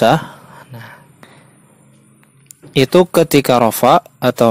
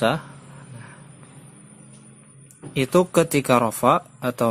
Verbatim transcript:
fathah. Nah, itu ketika rafa atau